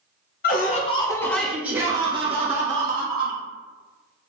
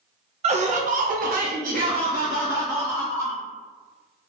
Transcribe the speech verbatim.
Oh my god!